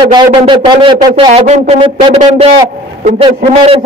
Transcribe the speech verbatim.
गाव बंद चालू आहे तसे अजून तुम्ही तटबंद्या तुमच्या सीमारेषा